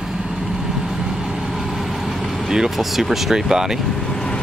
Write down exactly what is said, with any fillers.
Beautiful super straight body.